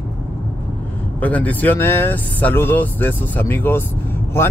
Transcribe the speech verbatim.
Pues bendiciones, saludos de sus amigos Juan